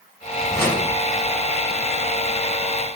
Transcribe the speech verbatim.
(no speech)